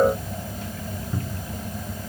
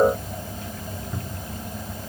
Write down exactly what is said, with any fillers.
(no speech)